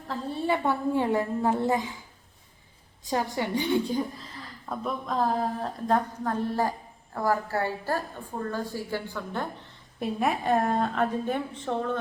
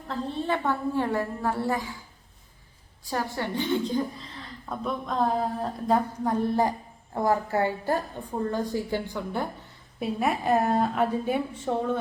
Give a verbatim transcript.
നല്ല ഭംഗിയുള്ള നല്ല ചർച്ചയുണ്ട് എനിക്ക്. അപ്പം എന്താ നല്ല വർക്കായിട്ട് ഫുള്ള് സീക്വൻസ് ഉണ്ട്. പിന്നെ അതിൻ്റെയും ഷോള്